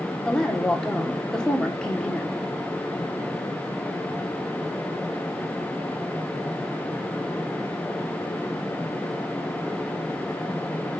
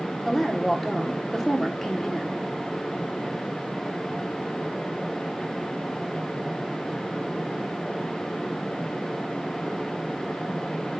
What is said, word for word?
The latter walked on, the former came in.